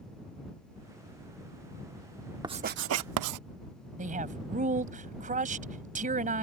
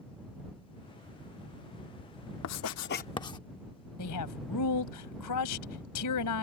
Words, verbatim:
They have ruled, crushed, tyrannized.